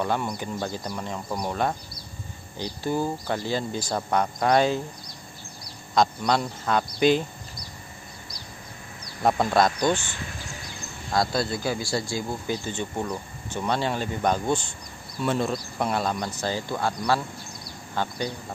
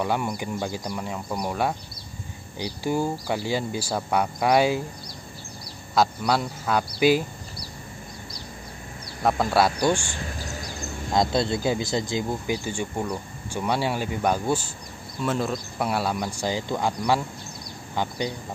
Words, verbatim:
Mungkin bagi teman yang pemula itu kalian bisa pakai Hartmann H P delapan ratus atau juga bisa Zebu P tujuh puluh. Cuman yang lebih bagus menurut pengalaman saya itu Hartmann H P